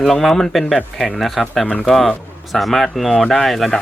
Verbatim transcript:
รองเมาส์มันเป็นแบบแข็งนะครับแต่มันก็สามารถงอได้ระดับ